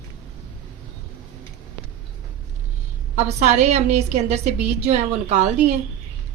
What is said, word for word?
अब सारे हमने इसके अंदर से बीज जो हैं वो निकाल दिए।